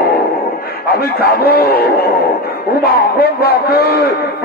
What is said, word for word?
আমি যাবো উমা আগুন রাখে